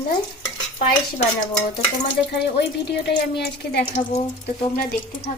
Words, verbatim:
পায়েস বানাবো। তো তোমাদের খালি ওই ভিডিওটাই আমি আজকে দেখাবো, তো তোমরা দেখতে থাকো।